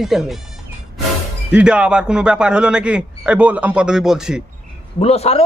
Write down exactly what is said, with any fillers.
দিতে হবে। ইডা আবার কোনো ব্যাপার হলো নাকি? এই বল, আমি পদবি বলছি। বলো স্যার।